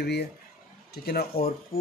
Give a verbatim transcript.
भी है, ठीक है ना। और